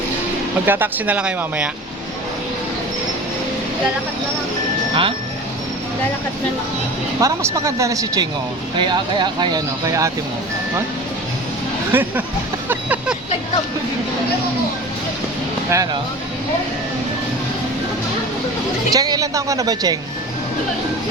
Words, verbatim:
Magta-taxi na lang kayo mamaya. Lalakad na lang. Ha? Lalakad na lang. Parang mas maganda na si Cheng, oh. Kaya, kaya, kaya, ano, kaya ate mo. Huh? Nagtabog. Ayan, oh. Cheng, ilan taong ka na ba, Cheng?